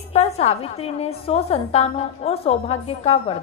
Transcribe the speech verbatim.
पर सावित्री ने सौ संतानों और सौभाग्य का वरदान